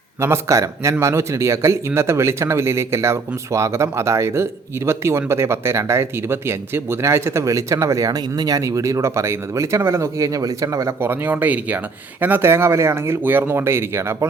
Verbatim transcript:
നമസ്കാരം, ഞാൻ മനോജ് നെടിയാക്കൽ. ഇന്നത്തെ വെളിച്ചെണ്ണ വിലയിലേക്ക് എല്ലാവർക്കും സ്വാഗതം. അതായത് ഇരുപത്തി ഒൻപത് പത്ത് രണ്ടായിരത്തി ഇരുപത്തി അഞ്ച് ബുധനാഴ്ചത്തെ വെളിച്ചെണ്ണ വിലയാണ് ഇന്ന് ഞാൻ ഈ വീഡിയോയിലൂടെ പറയുന്നത്. വെളിച്ചെണ്ണ വില നോക്കിക്കഴിഞ്ഞാൽ വെളിച്ചെണ്ണ വില കുറഞ്ഞുകൊണ്ടേയിരിക്കുകയാണ്, എന്നാൽ തേങ്ങ വിലയാണെങ്കിൽ ഉയർന്നുകൊണ്ടേയിരിക്കുകയാണ്. അപ്പോൾ